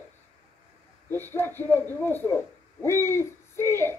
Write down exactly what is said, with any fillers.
Destruction of Jerusalem. We see it.